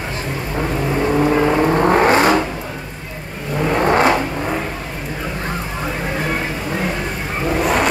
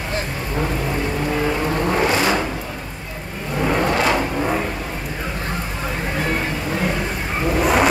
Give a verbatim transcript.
(no speech)